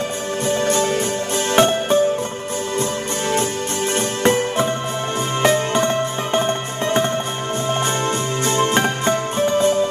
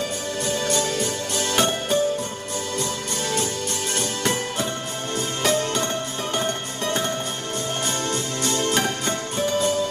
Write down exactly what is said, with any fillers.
(no speech)